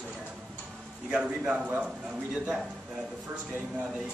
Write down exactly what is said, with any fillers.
they have. You got to rebound well. Uh, we did that. Uh, the first game, uh, they